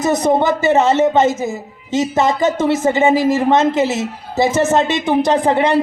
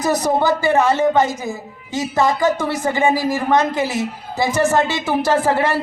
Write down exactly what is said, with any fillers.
सोबत ते राहिले पाहिजे ही ताकद तुम्ही सगळ्यांनी निर्माण केली, त्याच्यासाठी तुमच्या सगळ्यांचा